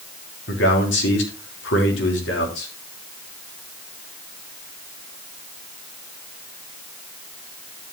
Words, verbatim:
McGowan ceased, prey to his doubts.